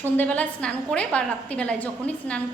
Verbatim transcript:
সন্ধেবেলায় স্নান করে বা রাত্রিবেলায় যখনই স্নান